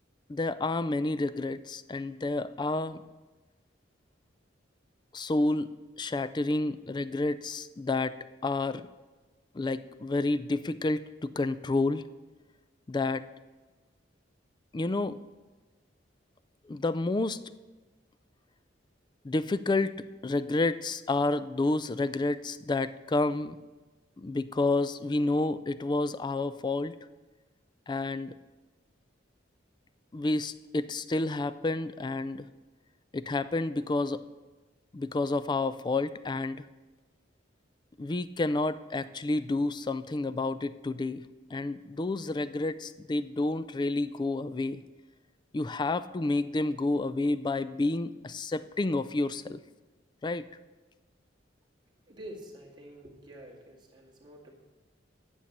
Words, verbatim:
There are many regrets, and there are soul shattering regrets that are like very difficult to control, that you know the most difficult regrets are those regrets that come because we know it was our fault, and we s- it still happened, and it happened because because of our fault, and we cannot actually do something about it today. And those regrets, they don't really go away. You have to make them go away by being accepting of yourself, right? It is, I think, yeah, it is, and it's more to